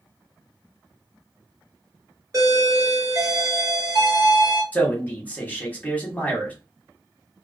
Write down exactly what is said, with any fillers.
So indeed say Shakespeare's admirers.